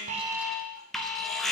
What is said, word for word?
(no speech)